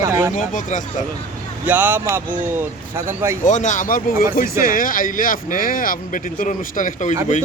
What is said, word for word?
ইয়া মাবুদ সাজান ভাই ও না আমার বউ কইছে আইলে আপনি আপনি বেটির তোর অনুষ্ঠান একটা হই